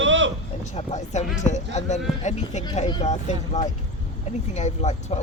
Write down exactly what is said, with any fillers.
and you have like seventy, and then anything over, I think like anything over like twelve